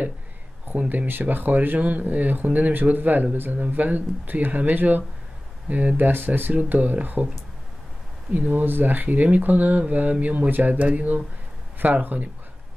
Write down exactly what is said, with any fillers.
خونده میشه و خارج اون خونده نمیشه، باید ولو بزنم. ول توی همه جا دسترسی رو داره. خب اینو ذخیره میکنم و میام مجدد اینو فراخوانی میکنم.